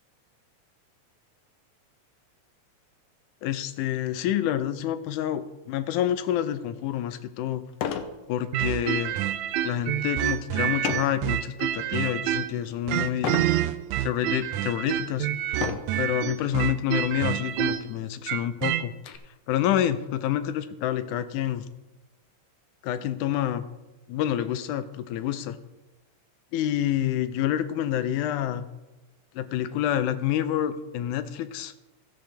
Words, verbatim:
Este, sí, la verdad se me ha pasado, me ha pasado mucho con las del Conjuro, más que todo, porque la gente como que crea mucho hype, mucha expectativa y dicen que son muy terrori- terroríficas, pero a mí personalmente no me dieron miedo, así que como que me decepcionó un poco. Pero no, eh, totalmente respetable, cada quien, cada quien toma, bueno, le gusta lo que le gusta. Y yo le recomendaría la película de Black Mirror en Netflix.